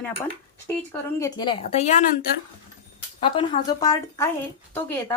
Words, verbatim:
आपण स्टिच करून घेतलेला आहे. आता यानंतर आपण हा जो पार्ट आहे तो घेत